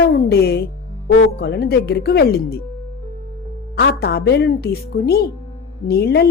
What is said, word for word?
ఉండే ఓ కొలను దగ్గరకు వెళ్ళింది. ఆ తాబేలును తీసుకుని నీళ్ల